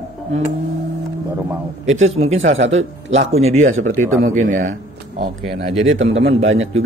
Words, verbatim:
hmm. baru mau. Itu mungkin salah satu lakunya dia seperti itu lakunya. Mungkin ya. Oke, nah jadi teman-teman banyak juga